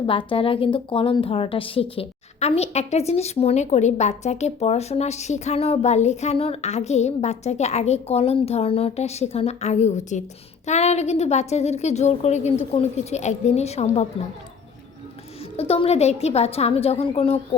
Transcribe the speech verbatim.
বাচ্চারা কিন্তু কলম ধরাটা শিখে। আমি একটা জিনিস মনে করি, বাচ্চাকে পড়াশোনা শেখানোর বা লেখানোর আগে বাচ্চাকে আগে কলম ধরানোটা শেখানো আগে উচিত। তা নাহলে কিন্তু বাচ্চাদেরকে জোর করে কিন্তু কোনো কিছু একদিনই সম্ভব না। তো তোমরা দেখতেই পাচ্ছ, আমি যখন কোনো